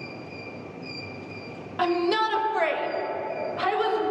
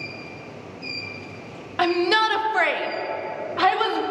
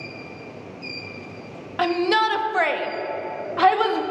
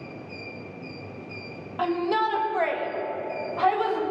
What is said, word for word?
I'm not afraid. I was